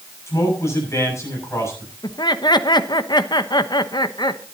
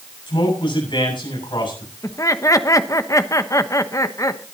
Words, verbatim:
Smoke was advancing across the...